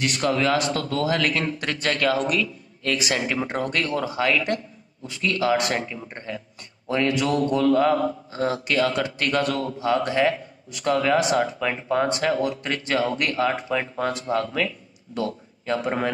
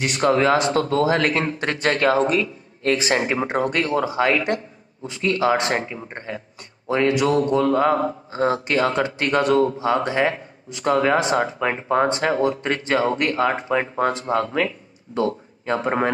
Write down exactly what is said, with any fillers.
जिसका व्यास तो दो है लेकिन त्रिज्या क्या होगी, एक सेंटीमीटर होगी और हाइट उसकी आठ सेंटीमीटर है। और ये जो गोला की आकृति का जो भाग है उसका व्यास आठ पॉइंट पांच है और त्रिज्या होगी आठ पॉइंट पांच भाग में दो। यहाँ पर मैंने